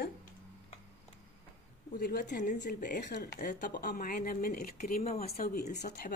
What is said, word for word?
ودلوقتي هننزل باخر طبقه معانا من الكريمه، وهسوي السطح بقى